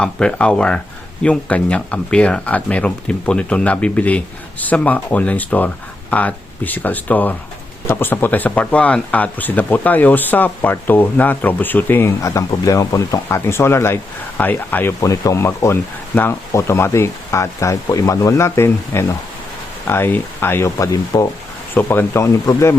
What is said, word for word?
ampere hour yung kanyang ampere, at mayroon din po nito nabibili sa mga online store at physical store. Tapos na po tayo sa part one at proceed na po tayo sa part two na troubleshooting. At ang problema po nitong ating solar light ay ayaw po nitong mag-on ng automatic, at kahit po i-manual natin ano, ay ayaw pa din po. So pag ito ang inyong problema,